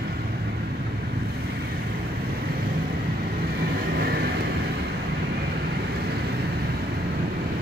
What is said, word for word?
(no speech)